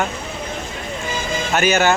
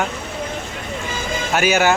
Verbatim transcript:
Harihara